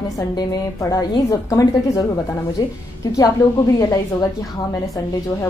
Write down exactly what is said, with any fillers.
मैं संडे में पढ़ा, ये कमेंट करके जरूर बताना मुझे, क्योंकि आप लोगों को भी रियलाइज होगा कि हाँ मैंने संडे जो है